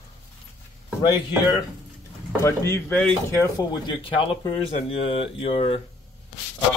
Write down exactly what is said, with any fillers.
right here, but be very careful with your calipers and uh, your uh,